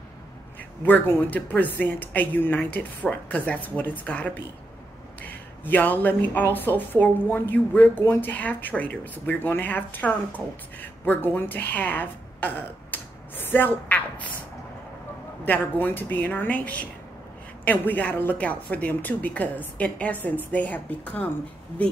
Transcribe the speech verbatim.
We're going to present a united front, because that's what it's got to be. Y'all, let me also forewarn you, we're going to have traitors. We're going to have turncoats. We're going to have uh, sellouts that are going to be in our nation. And we got to look out for them too, because in essence, they have become the